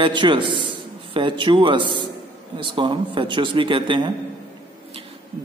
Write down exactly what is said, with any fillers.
फैचुअस, फैचुअस इसको हम फैचुअस भी कहते हैं।